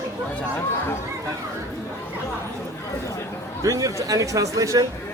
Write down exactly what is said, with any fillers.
Doing any translation?